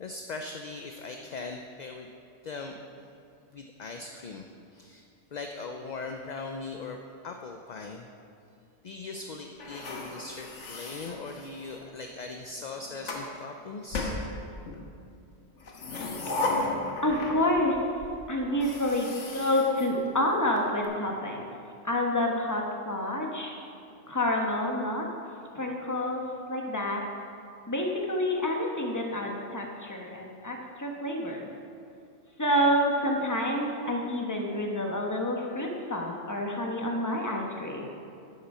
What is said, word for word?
especially if I can pair with them with ice cream, like a warm brownie or apple pie. Do you usually eat the dessert plain or do you like adding sauces and toppings? Of course, I usually go to all out with toppings. I love hot fudge, caramel nuts, sprinkles like that. Basically anything that adds texture and extra flavor. So sometimes I even drizzle a little fruit sauce or honey on my ice cream.